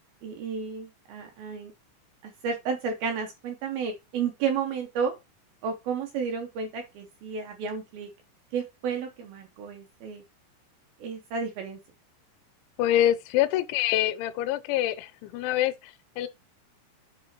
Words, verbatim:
Y y a a en a ser tan cercanas. Cuéntame, ¿en qué momento o cómo se dieron cuenta que sí había un clic? ¿Qué fue lo que marcó ese esa diferencia? Pues, fíjate que me acuerdo que una vez el